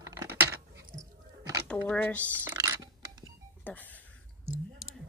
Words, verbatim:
Boris the